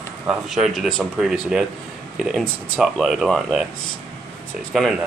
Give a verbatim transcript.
I have showed you this on previous video. Get it into the top loader like this. So it's gone in there.